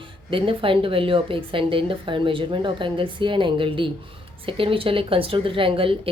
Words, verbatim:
Then find the value of x and then the find measurement of angle C and angle D. Second विचारले construct the triangle